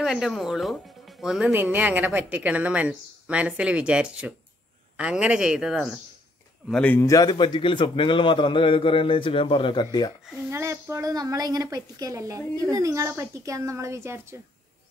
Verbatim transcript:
എൻ്റെ മോളു ഒന്ന് നിന്നെ അങ്ങനെ പറ്റിക്കണമെന്ന് മനസ് മനസ്സിൽ വിചാരിച്ചു, അങ്ങനെ ചെയ്തതാണ്. എന്നാലും ഇഞ്ചാതി പറ്റിക്കൽ സ്വപ്നങ്ങളിൽ മാത്രം എന്താ ഞാൻ പറഞ്ഞോ കട്ടിയ. നിങ്ങളെപ്പോഴും നമ്മളെ ഇങ്ങനെ പറ്റിക്കലല്ലേ, ഇന്ന് നിങ്ങളെ പറ്റിക്കാന്ന് നമ്മളെ വിചാരിച്ചു.